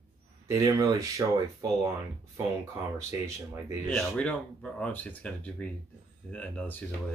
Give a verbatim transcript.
they didn't really show a full-on phone conversation. Like they just... Yeah, we don't... Obviously, it's going to be another season where